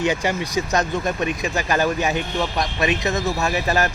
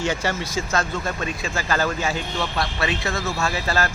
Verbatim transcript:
याच्या मिश्रितचा जो काही परीक्षेचा कालावधी आहे किंवा पा परीक्षेचा जो भाग आहे त्याला